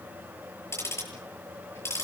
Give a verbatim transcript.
(no speech)